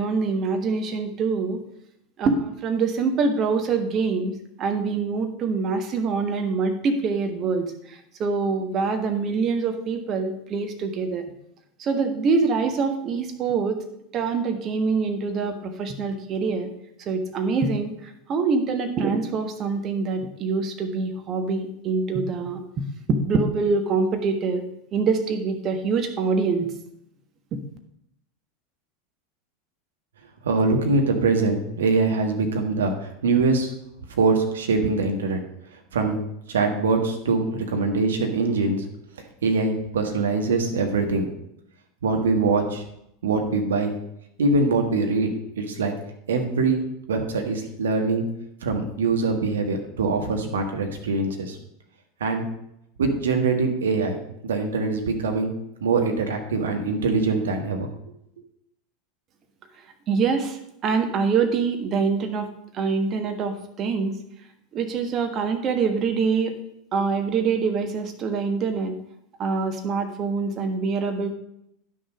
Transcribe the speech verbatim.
beyond the imagination too. Uh, from the simple browser games, and we moved to massive online multiplayer worlds. So where the millions of people plays together. So the, these rise of esports turned the gaming into the professional career. So it's amazing how internet transforms something that used to be hobby into the global competitive industry with a huge audience. Uh, looking at the present, A I has become the newest force shaping the internet. From chatbots to recommendation engines, A I personalizes everything. What we watch, what we buy, even what we read. It's like every website is learning from user behavior to offer smarter experiences. And with generative A I, the internet is becoming more interactive and intelligent than ever. Yes, and IoT, the Internet of, uh, Internet of Things, which is uh, connected everyday uh, everyday devices to the internet, uh, smartphones and wearable